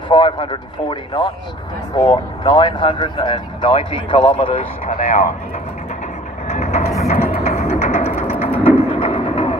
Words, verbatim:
five hundred forty knots or nine hundred ninety kilometers an hour.